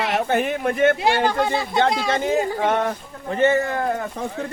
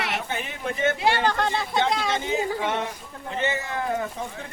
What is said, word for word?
काही म्हणजे ज्या ठिकाणी म्हणजे संस्कृती